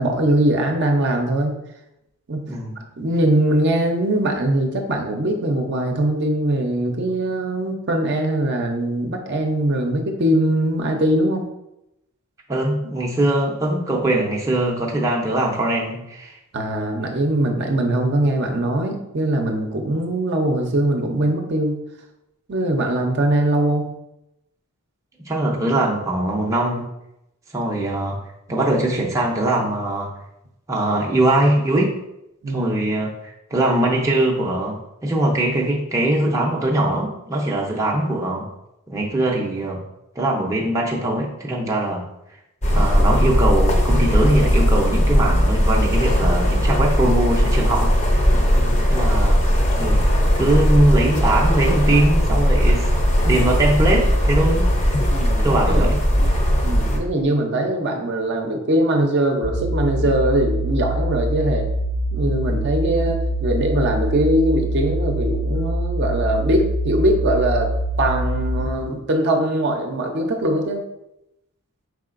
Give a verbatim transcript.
Có những dự án đang làm thôi. Ừ. Nhìn mình nghe bạn thì chắc bạn cũng biết về một vài thông tin về cái uh, front end hay là back end rồi mấy cái team i tê đúng không? Ừ, ngày xưa ơ cậu quên là ngày xưa có thời gian tớ làm frontend ấy. À, nãy mình nãy mình không có nghe bạn nói, nên là mình cũng lâu hồi xưa mình cũng quên mất tiêu. Thế là bạn làm front end lâu không? Chắc là tớ làm khoảng một năm, xong rồi ờ, tớ bắt đầu chưa chuyển sang tớ làm ờ, ờ, u i u ích, Ừ. xong rồi ờ, tớ làm manager của, nói chung là cái cái cái cái dự án của tớ nhỏ lắm, nó chỉ là dự án của ngày xưa thì ờ, tớ làm ở bên ban truyền thông ấy, thế đâm ra là ờ, nó yêu cầu công ty tớ thì lại yêu cầu những cái mảng liên quan đến cái việc là cái trang web promo cho trường học ấy. Thế là ừ, cứ lấy dự án lấy thông tin xong rồi điền vào template thế thôi, cơ bản là vậy. Cái gì như mình thấy bạn mà làm được cái manager, project manager thì cũng giỏi lắm rồi chứ hề. Như mình thấy cái về để mà làm được cái, cái vị trí đó thì cũng nó gọi là biết hiểu biết gọi là toàn uh, tinh thông mọi mọi kiến thức luôn đó chứ.